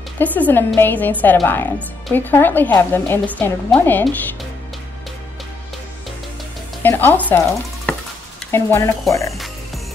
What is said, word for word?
This is an amazing set of irons. We currently have them in the standard one inch and also in one and a quarter.